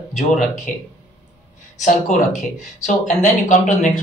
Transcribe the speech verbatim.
जो रखे, सर को रखे. So and then you come to the next